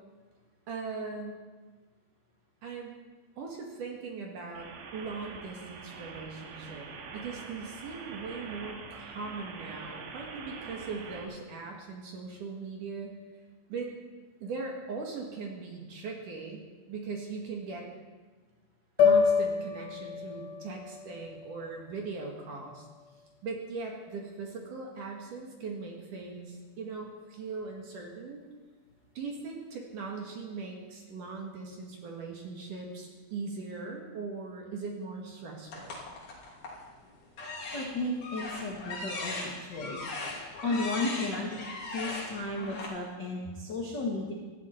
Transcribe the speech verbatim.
Uh, I'm also thinking about long distance relationship because they seem way more common now, partly because of those apps and social media. But there also can be tricky because you can get constant connection through texting or video calls. But yet the physical absence can make things, you know, feel uncertain. Do you think technology makes long distance relationships easier or is it more stressful? I think it's a double-edged sword. On one hand, FaceTime, WhatsApp, and social media